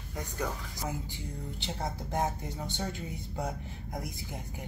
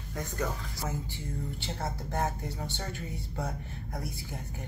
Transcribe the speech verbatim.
Let's go. I'm going to check out the back. There's no surgeries, but at least you guys get